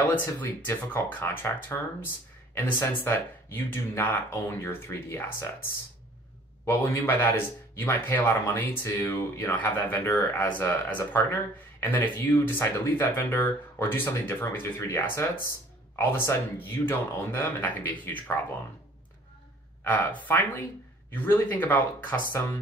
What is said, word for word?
relatively difficult contract terms in the sense that you do not own your three D assets. What we mean by that is you might pay a lot of money to, you know, have that vendor as a, as a partner. And then if you decide to leave that vendor or do something different with your three D assets, all of a sudden you don't own them, and that can be a huge problem. Uh, finally, you really think about custom